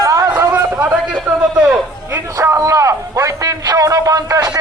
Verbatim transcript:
কাজ হবে ফাটা কৃষ্ণের মতো ইনশাআল্লাহ। ওই তিনশো উনপঞ্চাশটি